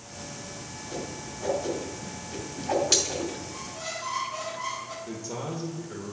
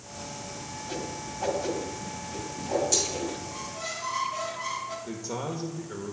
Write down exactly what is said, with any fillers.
The tides of the earth